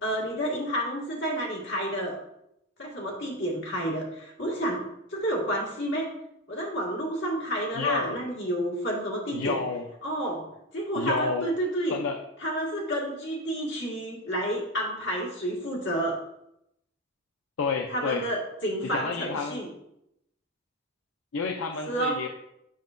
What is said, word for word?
呃，你的银行是在哪里开的？在什么地点开的？我就想这个有关系咩？我在网络上开的啦，哪有里有分什么地点？有哦，结果他们对有，对对，真的他们是根据地区来安排谁负责他们对对，的警你讲方到银行，程序，因为他们是是哦，